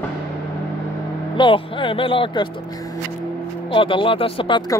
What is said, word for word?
No, ei meillä oikeastaan. Odotellaan tässä pätkällä